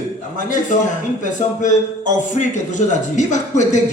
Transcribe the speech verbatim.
Une personne peut offrir quelque chose à Dieu.